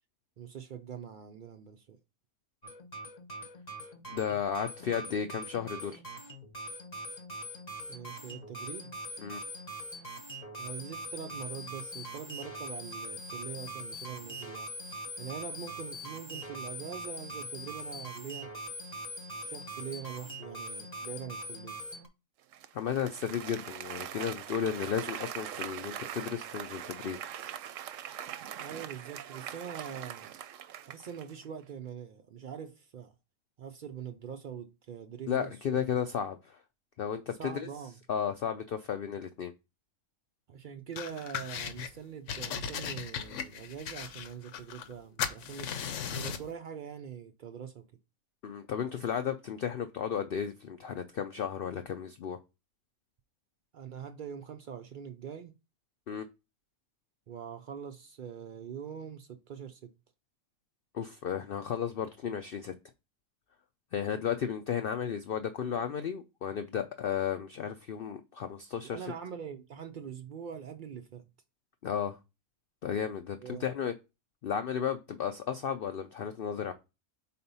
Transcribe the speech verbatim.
في مستشفى الجامعة عندنا في بني سويف. ده قعدت فيه قد ايه؟ كام شهر دول؟ في التدريب مم. أنا نزلت ثلاث مرات بس، والثلاث مرات تبع الكلية أصلا مش أنا الموجود. يعني أنا ممكن ممكن في الأجازة أنزل تدريب أنا ليا، شخص ليا أنا لوحدي يعني بعيد عن الكلية. عامة هتستفيد جدا، يعني في ناس بتقول ان لازم اصلا في ال- وانت بتدرس تنزل تدريب. أيوة بالظبط، بس أنا بحس إن مفيش وقت يعني، مش عارف أفصل بين الدراسة والتدريب لا بس. كده كده صعب. لو انت صعب أه. بتدرس اه صعب توفق بين الاتنين. عشان كده مستني مستني الأجازة عشان أنزل تدريب بقى، عشان ميبقاش ورايا حاجة يعني كدراسة وكده. مم. طب انتوا في العادة بتمتحنوا بتقعدوا قد ايه في الامتحانات؟ كام شهر ولا كام اسبوع؟ أنا هبدأ يوم خمسة وعشرين الجاي، مم. وهخلص آه، يوم ستاشر ستة. اوف، احنا هنخلص برضو اتنين وعشرين ستة. يعني احنا دلوقتي بنمتحن عملي الاسبوع ده كله عملي، وهنبدأ آه مش عارف يوم خمستاشر لا أنا ستة. عملي امتحنت الأسبوع اللي قبل اللي فات. اه ده جامد. ده و- بتمتحنوا ايه؟ العملي بقى بتبقى أص- اصعب ولا امتحانات النظري؟